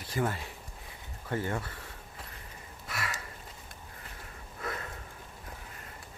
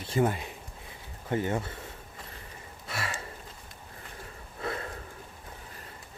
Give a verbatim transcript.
이렇게 많이 걸려.